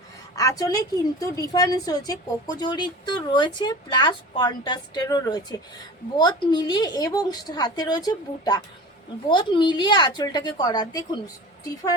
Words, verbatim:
আঁচলে কিন্তু ডিফারেন্স রয়েছে, কোকোজরির তো রয়েছে প্লাস কন্ট্রাস্টেরও রয়েছে, বোথ মিলিয়ে, এবং সাথে রয়েছে বুটা, বোথ মিলিয়ে আঁচলটাকে করার। দেখুন ডিফারেন্স